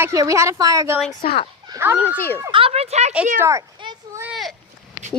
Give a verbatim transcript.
Back here, we had a fire going. Stop. I can't even see you. I'll protect you. It's dark. It's lit.